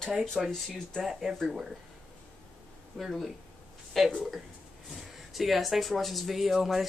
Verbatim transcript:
tape, so I just used that everywhere. Literally everywhere. So you guys, thanks for watching this video. My next